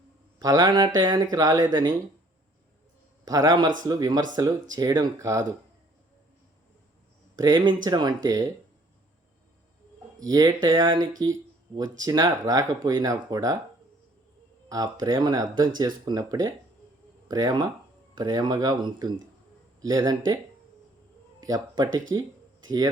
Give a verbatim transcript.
ఫలానా టయానికి రాలేదని పరామర్శలు విమర్శలు చేయడం కాదు. ప్రేమించడం అంటే ఏ టయానికి వచ్చినా రాకపోయినా కూడా ఆ ప్రేమని అర్థం చేసుకున్నప్పుడే ప్రేమ ప్రేమగా ఉంటుంది. లేదంటే ఎప్పటికీ తీర